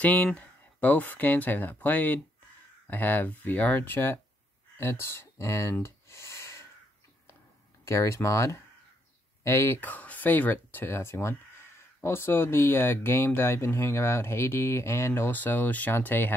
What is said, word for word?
fifteen. Both games I have not played. I have V R Chat it and Garry's Mod, a favorite to everyone. Also the uh, game that I've been hearing about, Hades, and also Shantae